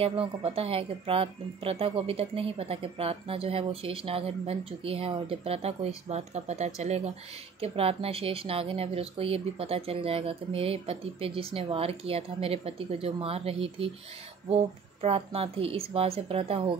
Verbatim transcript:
आप लोगों को पता है कि प्रथा को अभी तक नहीं पता कि प्रार्थना जो है वो शेष नागिन बन चुकी है, और जब प्रथा को इस बात का पता चलेगा कि प्रार्थना शेष नागिन है, फिर उसको ये भी पता चल जाएगा कि मेरे पति पे जिसने वार किया था, मेरे पति को जो मार रही थी वो प्रार्थना थी। इस बात से प्रथा हो